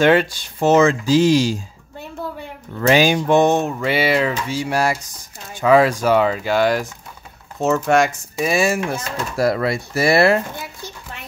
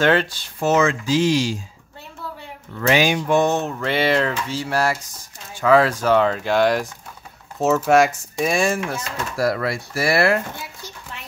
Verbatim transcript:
Search for the Rainbow Rare, Rainbow Rare V Max Charizard, guys. Four packs in. Let's put that right there.